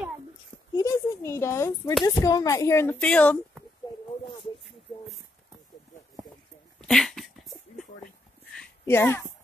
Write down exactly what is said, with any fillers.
He doesn't need us. We're just going right here in the field. Yes.